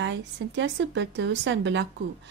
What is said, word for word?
sentiasa berterusan berlaku